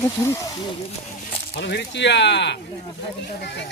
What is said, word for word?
Halo, Hiricia.